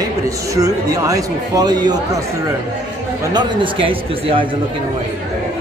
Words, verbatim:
But it's true, the eyes will follow you across the room. But not in this case, because the eyes are looking away.